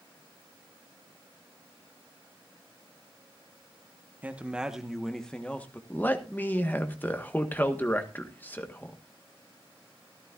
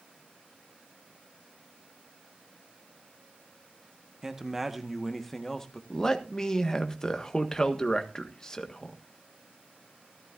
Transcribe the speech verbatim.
Can't imagine you anything else but... Let me have the hotel directory, said Holmes.